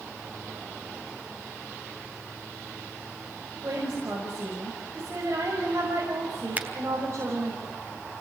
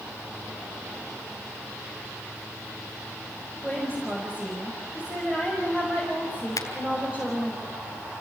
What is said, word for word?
Williams called this evening. He said that I need to have my old seat and all the children